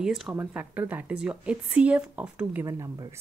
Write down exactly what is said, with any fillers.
highest common factor, that is your H C F of two given numbers.